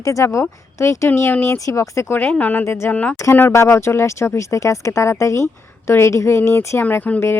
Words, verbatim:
খেতে যাব তো একটু নিয়েও নিয়েছি বক্সে করে ননদের জন্য। এখানে ওর বাবাও চলে আসছে অফিস থেকে আজকে তাড়াতাড়ি, তো রেডি হয়ে নিয়েছি আমরা এখন বের